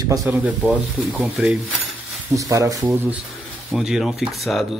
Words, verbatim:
Passar no depósito e comprei uns parafusos onde irão fixados